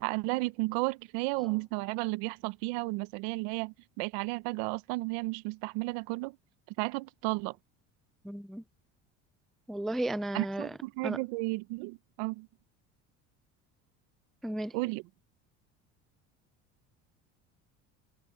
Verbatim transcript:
عقلها بيكون كور كفاية ومستوعبة اللي بيحصل فيها والمسؤولية اللي هي بقت عليها فجأة أصلا وهي مش مستحملة ده كله. فساعتها بتتطلق. مم. والله انا أنا شفت انا حاجة زي دي. اه. مالي. قولي.